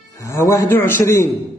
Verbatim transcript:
واحد وعشرين